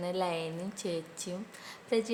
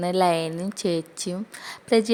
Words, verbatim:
ലൈനും ചേച്ചിയും പ്രജി